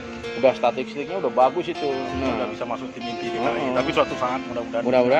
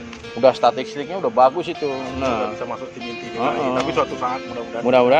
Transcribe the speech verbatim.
udah statistiknya udah bagus itu, nah. Bisa masuk tim inti juga. Uh -uh. Tapi suatu saat mudah-mudahan. Mudah-mudahan